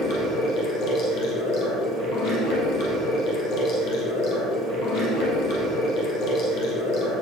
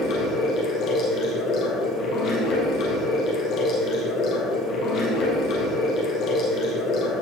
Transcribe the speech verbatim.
(no speech)